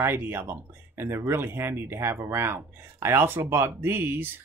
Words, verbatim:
variety of them, and they're really handy to have around. I also bought these